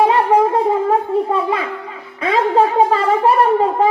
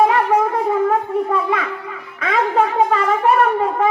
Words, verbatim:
बौद्ध धर्म स्वीकारला. आज डॉक्टर बाबासाहेब आंबेडकर